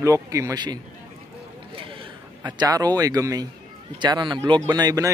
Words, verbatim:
block की machine आ चारो होय गमे चारा ना ब्लॉक बनावी बनावी